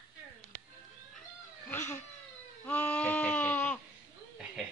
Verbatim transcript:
Hehehe